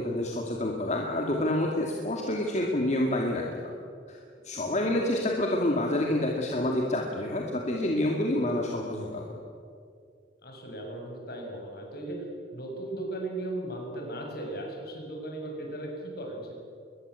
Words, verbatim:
তাদের সচেতন করা আর দোকানের মধ্যে স্পষ্ট কিছু এরকম নিয়ম বানিয়ে রাখতে হবে। সবাই মিলে চেষ্টা করে তখন বাজারে কিন্তু একটা সামাজিক চাপ তৈরি হয়, যাতে এই যে নিয়মগুলি মানা সহজ হয়। আসলে আমার মতো তাই মনে হয়। তো এই যে নতুন দোকানি নিয়ম মানতে না চাইলে আশেপাশের দোকানি বা ক্রেতারা কি করেন সেক্ষেত্রে?